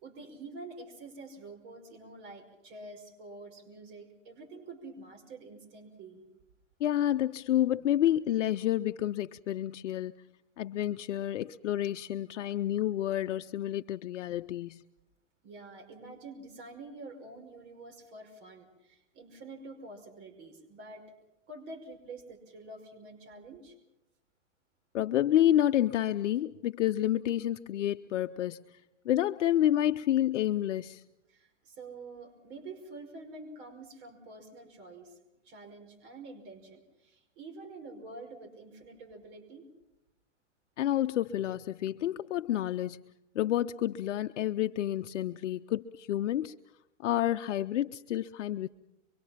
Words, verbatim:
Would they even exist as robots, you know, like chess, sports, music? Everything could be mastered instantly. Yeah, that's true, but maybe leisure becomes experiential, adventure, exploration, trying new world or simulated realities. Yeah, imagine designing your own universe for fun. Infinite possibilities. But could that replace the thrill of human challenge? Probably not entirely, because limitations create purpose. Without them, we might feel aimless. So maybe fulfillment comes from personal choice, challenge, and intention. Even in a world with infinite ability, And also philosophy. Think about knowledge. Robots could learn everything instantly. Could humans or hybrids still find with?